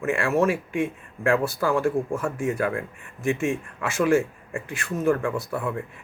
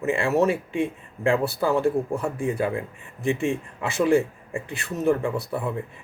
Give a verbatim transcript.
উনি এমন একটি ব্যবস্থা আমাদেরকে উপহার দিয়ে যাবেন যেটি আসলে একটি সুন্দর ব্যবস্থা হবে